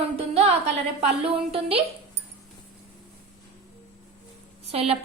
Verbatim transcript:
ఉంటుందో ఆ కలరే పళ్ళు ఉంటుంది. సో ఇలా